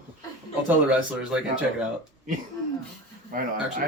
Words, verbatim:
I'll tell the wrestlers, like, and check it out. I know. Actually,